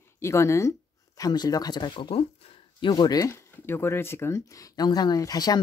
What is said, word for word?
이거는 사무실로 가져갈 거고, 요거를 요거를 지금 영상을 다시 한번